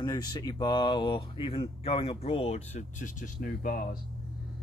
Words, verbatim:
a new city bar, or even going abroad to just just new bars.